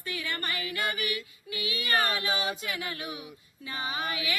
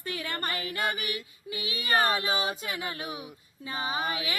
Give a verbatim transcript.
స్థిరమైనవి నీ ఆలోచనలు నాయ